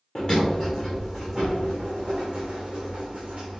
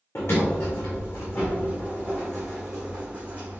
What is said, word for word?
(no speech)